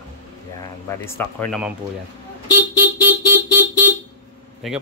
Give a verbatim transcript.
Yan, bali stock horn naman po yan.